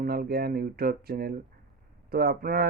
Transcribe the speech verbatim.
সোনাল জ্ঞান YouTube channel. তো আপনারা